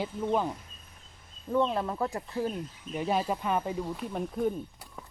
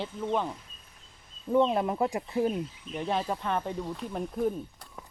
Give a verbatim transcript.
เม็ดร่วงร่วงแล้วมันก็จะขึ้นเดี๋ยวยายจะพาไปดูที่มันขึ้น